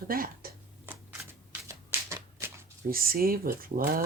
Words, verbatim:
for that. Receive with love.